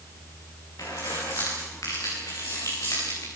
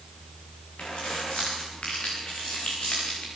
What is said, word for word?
(no speech)